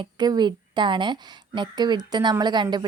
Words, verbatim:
Neck വിട്ടാണ് neck വിട്ട് നമ്മൾ കണ്ടുപിടിക്കുക.